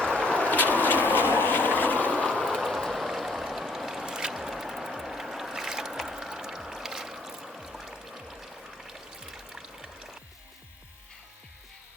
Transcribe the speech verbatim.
(no speech)